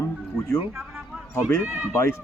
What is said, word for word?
পুজো হবে বাইশ